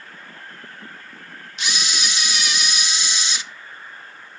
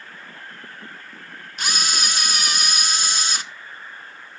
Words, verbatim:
(no speech)